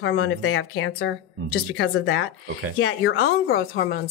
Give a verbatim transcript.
hormone mm-hmm. if they have cancer, mm-hmm. just because of that. Okay. Yet your own growth hormone